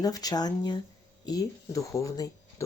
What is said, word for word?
навчання і духовний